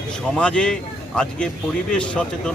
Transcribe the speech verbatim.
সমাজে আজকে পরিবেশ সচেতন